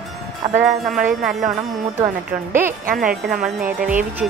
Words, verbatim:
അപ്പോൾ നമ്മൾ നല്ലോണം മൂത്ത് വന്നിട്ടുണ്ട്. എന്നിട്ട് നമ്മൾ നേരത്തെ വേവിച്ച്